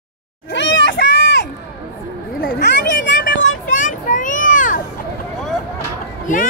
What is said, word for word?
Hey, Hassan! I'm your number one fan for real! Yeah!